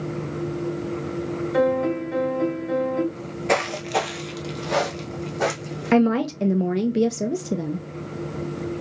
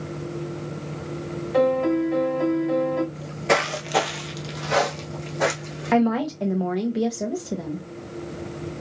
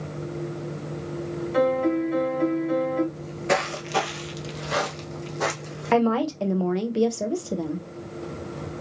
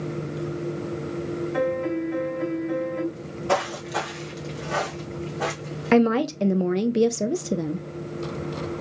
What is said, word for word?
I might, in the morning, be of service to them.